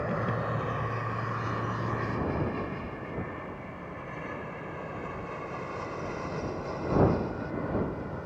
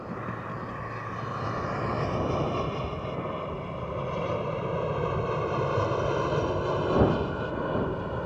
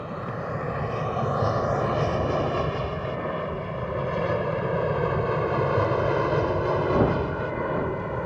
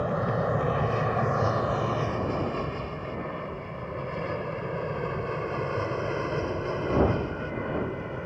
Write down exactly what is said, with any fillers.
(no speech)